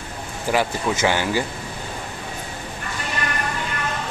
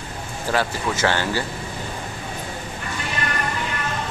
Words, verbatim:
Trat Ko Chang.